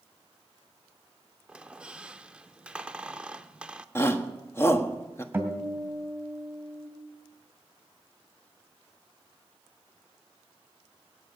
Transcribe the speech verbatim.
(no speech)